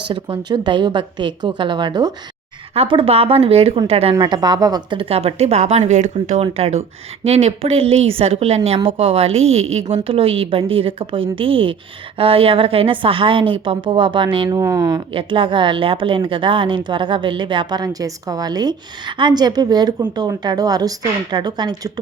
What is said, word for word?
అసలు కొంచెం దైవభక్తి ఎక్కువ కలవాడు. అప్పుడు బాబాను వేడుకుంటాడనమాట. బాబా భక్తుడు కాబట్టి బాబాను వేడుకుంటూ ఉంటాడు. నేను ఎప్పుడు వెళ్ళి ఈ సరుకులన్నీ అమ్ముకోవాలి, ఈ గుంతలో ఈ బండి ఇరుక్కపోయింది, ఎవరికైనా సహాయానికి పంపు బాబా, నేను ఎట్లాగా లేపలేను కదా, నేను త్వరగా వెళ్ళి వ్యాపారం చేసుకోవాలి అని చెప్పి వేడుకుంటూ ఉంటాడు, అరుస్తూ ఉంటాడు. కానీ చుట్టూ